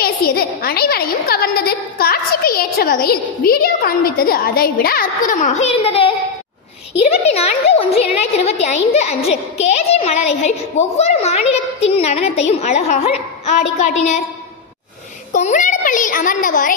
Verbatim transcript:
பேசியது அனைவரையும் கவர்ந்தது. காட்சிக்கு ஏற்ற வகையில் வீடியோ காண்பித்தது அதைவிட அற்புதமாக இருந்தது. இருபத்தி நான்கு ஒன்று இரண்டாயிரத்தி இருபத்தி ஐந்து அன்று கேஜி மழலைகள் ஒவ்வொரு மாநிலத்தின் நடனத்தையும் அழகாக ஆடி காட்டினர். கொங்குநாடு பள்ளியில் அமர்ந்தவாறே